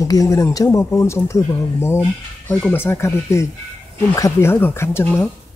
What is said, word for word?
kiêng về đằng trắng bao con sống thưa vào mồm hơi có mà xa khát đi tì nhưng khát vì hơi còn khăn chân máu